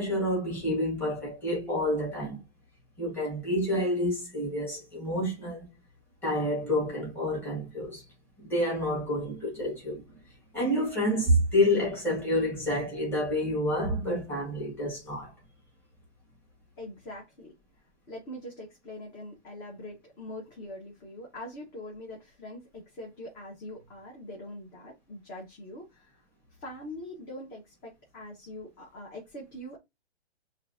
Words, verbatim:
pressure of behaving perfectly all the time. You can be childish, serious, emotional, tired, broken, or confused. They are not going to judge you. And your friends still accept you exactly the way you are, but family does not. Exactly. Let me just explain it and elaborate more clearly for you. As you told me that friends accept you as you are, they don't that judge you. Family don't expect as you uh, uh, accept you